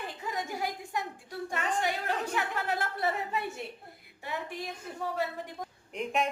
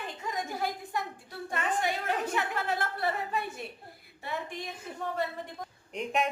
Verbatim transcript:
खरं जे आहे ते सांगते. तुमचा असं एवढं हुशारपणा लपला नाही पाहिजे. तर ती एक मोबाईल मध्ये काय